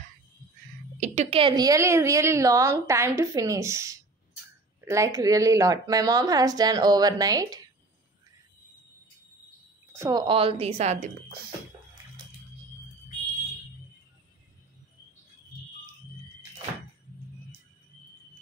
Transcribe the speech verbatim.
It took a really, really long time to finish. Like really lot. My mom has done overnight. So all these are the books.